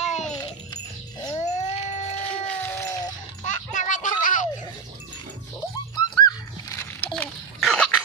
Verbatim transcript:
Teman-teman.